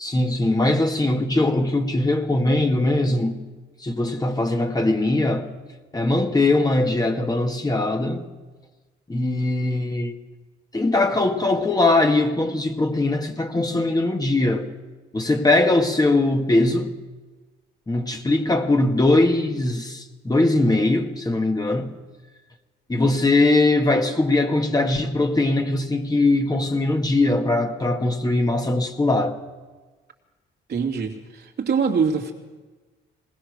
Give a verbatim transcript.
Sim, sim. Mas assim, o que, te, o que eu te recomendo mesmo, se você está fazendo academia, é manter uma dieta balanceada e tentar cal- calcular ali o quanto de proteína que você está consumindo no dia. Você pega o seu peso, multiplica por dois, dois e meio, se eu não me engano, e você vai descobrir a quantidade de proteína que você tem que consumir no dia para construir massa muscular. Entendi. Eu tenho uma dúvida.